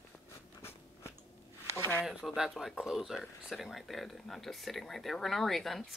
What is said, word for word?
Okay, so that's why clothes are sitting right there. They're not just sitting right there for no reason.